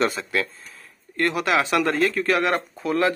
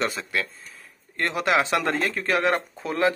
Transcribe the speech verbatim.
कर सकते हैं। ये होता है आसान तरीका, क्योंकि अगर आप खोलना